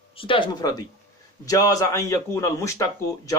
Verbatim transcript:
So that's Mufradi. Jaza an yakuna al-mushtaqu